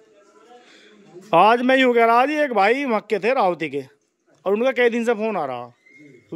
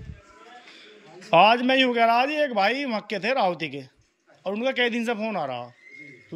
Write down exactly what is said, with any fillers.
आज मैं यूँ कह रहा जी, एक भाई मक्के थे रावती के और उनका कई दिन से फ़ोन आ रहा